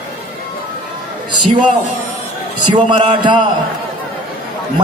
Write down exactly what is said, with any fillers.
Shiv Shiv Maratha